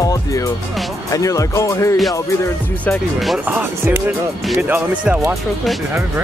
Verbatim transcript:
called you, oh. and you're like, oh hey, yeah, I'll be there in two seconds. What up, dude? What up, dude? Good. Oh, let me see that watch real quick. Dude,